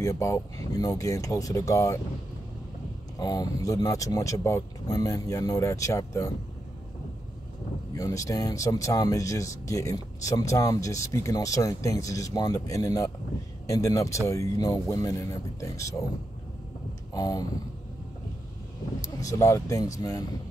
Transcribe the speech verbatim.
about, you know, getting closer to God. Um, not too much about women. Y'all know that chapter. You understand? Sometimes it's just getting, sometimes just speaking on certain things, it just wind up ending up, ending up to, you know, women and everything. So, um, it's a lot of things, man.